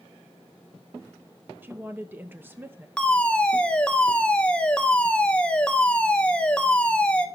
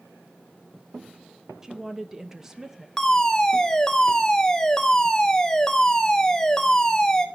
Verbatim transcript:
She wanted to enter SmithNet.